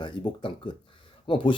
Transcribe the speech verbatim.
이복당 끝 한번 보시